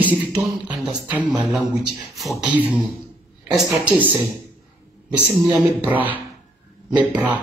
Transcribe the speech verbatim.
If you don't understand my language, forgive me. I started saying, me say me me bra, me bra.